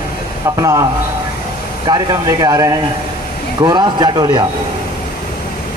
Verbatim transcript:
अपना कार्यक्रम लेके आ रहे हैं गौरांश जाटोलिया।